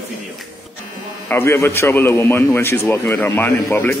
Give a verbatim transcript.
Have you ever troubled a woman when she's walking with her man in public?